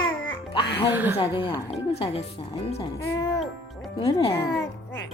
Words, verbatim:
아이고 잘해. 아이고 잘했어. 아이고 잘했어. 그래.